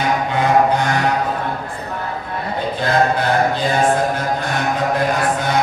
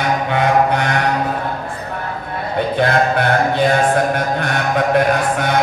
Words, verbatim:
Pata Pejatan ya senang apa terasa